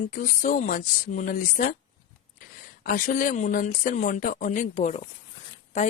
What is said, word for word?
Thank you so much Mona Lisa. আসলে মোনালিসার মনটা অনেক বড়, তাই